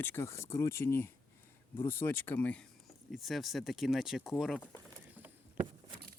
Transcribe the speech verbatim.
скручені брусочками. І це все-таки наче короб.